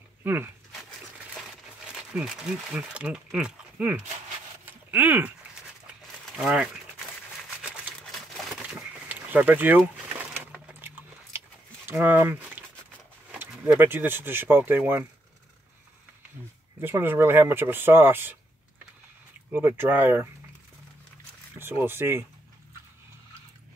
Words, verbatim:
Mm. Mm, mm, mm, mm, mm, mm. Mm. All right. So I bet you, um, I bet you this is the Chipotle one. Mm. This one doesn't really have much of a sauce. A little bit drier. So we'll see.